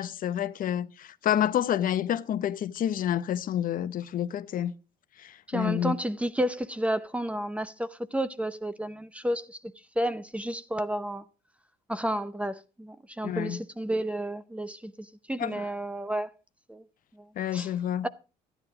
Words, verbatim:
C'est vrai que enfin, maintenant, ça devient hyper compétitif, j'ai l'impression de de tous les côtés. Puis en même temps, Hem, tu te dis qu'est-ce que tu vas apprendre à un master photo, tu vois, ça va être la même chose que ce que tu fais, mais c'est juste pour avoir un. Enfin, bref, bon, j'ai un peu ouais. laissé tomber le, la suite des études, mais euh, ouais. c'est- ouais. Ouais, je vois.